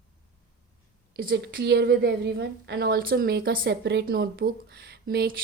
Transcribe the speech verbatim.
Is it clear with everyone? And also make a separate notebook. Make